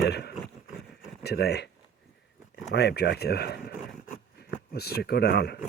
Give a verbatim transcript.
today. My objective was to go down